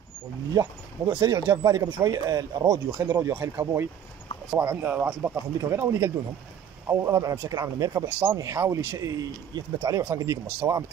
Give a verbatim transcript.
وياه موضوع سريع جاء في بالي قبل شوي، الروديو، خيل الروديو، خيل الكابوي، سواء عندنا رعاة البقر في امريكا وغيرها، او يقلدونهم او ربعنا بشكل عام لما يركب حصان يحاول يثبت عليه حصان قد يقمص، سواء